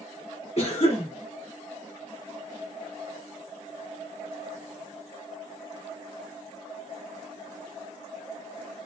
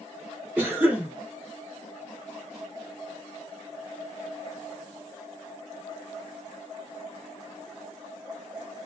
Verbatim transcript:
(no speech)